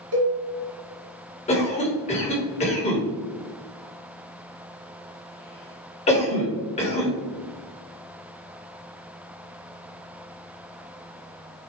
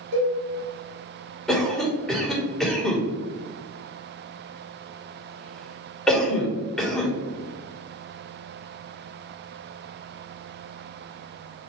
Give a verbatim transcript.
(no speech)